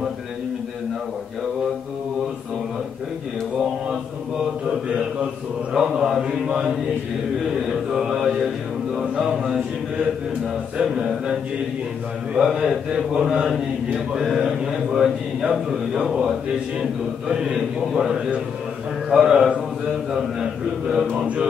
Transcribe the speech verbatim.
Kara